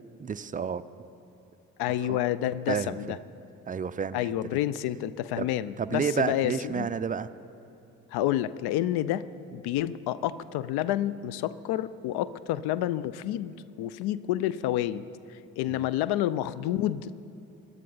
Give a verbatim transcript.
ديسار. ايوه ده الدسم فاهم. ده ايوه فاهم. ايوه برنس انت انت فاهمان. طب, طب ليه بقى ليش معنى ده بقى؟ هقول لك لان ده بيبقى اكتر لبن مسكر واكتر لبن مفيد وفيه كل الفوائد، انما اللبن المخضوض